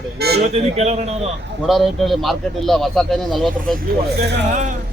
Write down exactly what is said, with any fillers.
ಇವತ್ತಿನ ಕೆಲವರು ಕೂಡ ರೇಟ್ ಹೇಳಿ ಮಾರ್ಕೆಟ್ ಇಲ್ಲ ಹೊಸ ಕೈನೇ ನಲ್ವತ್ತು ರೂಪಾಯಿ